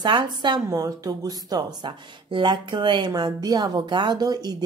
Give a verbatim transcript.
salsa molto gustosa, la crema di avocado ideale